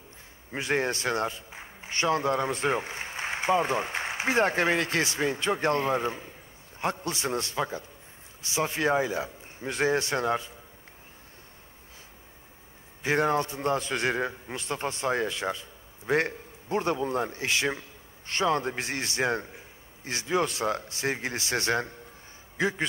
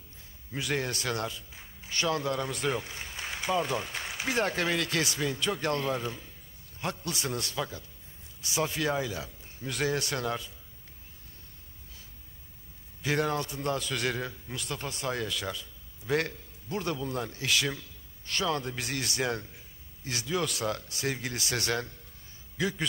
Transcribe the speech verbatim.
Müzeyyen Senar. Şu anda aramızda yok. Pardon. Bir dakika beni kesmeyin. Çok yalvarırım. Haklısınız fakat Safiye Ayla, Müzeyyen Senar, Perihan Altındağ Sözeri, Mustafa Sağ Yaşar ve burada bulunan eşim, şu anda bizi izleyen, izliyorsa sevgili Sezen, gökyüzü